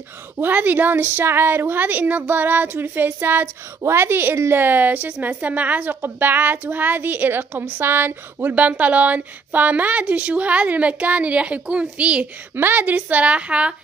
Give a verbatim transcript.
وهذه لون الشعر، وهذه النظارات والفيسات، وهذه شو اسمه السماعات والقبعات، وهذه القمصان والبنطلون. فما ادري شو هذا المكان اللي راح يكون فيه، ما ادري الصراحة.